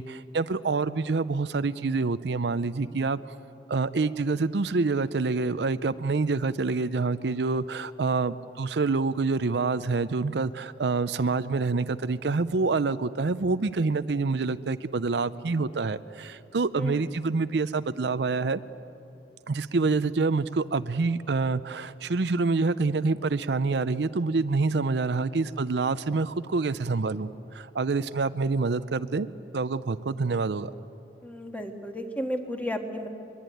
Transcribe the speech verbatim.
या फिर और भी जो है बहुत सारी चीज़ें होती हैं। मान लीजिए कि आप अ, एक जगह से दूसरी जगह चले गए, अ, एक आप नई जगह चले गए जहाँ के जो अ, दूसरे लोगों के जो रिवाज़ है, जो उनका अ, समाज में रहने का तरीका है वो अलग होता है। वो भी कहीं न कहीं मुझे लगता है कि बदलाव ही होता है। तो अ, मेरे हुँ, जीवन में भी ऐसा बदलाव आया है जिसकी वजह से जो है मुझको अभी अ, शुरू-शुरू में जो है कहीं न कहीं परेशानी आ रही है, तो मुझे नहीं समझ आ रहा कि इस बदलाव से मैं खुद को कैसे सँभालूँ? अगर इसमें आप मेरी मदद कर दें, तो आपका बहुत-बहुत धन्यवाद होगा। हुँ, बिल्कुल। देखिए, मैं पूरी आपकी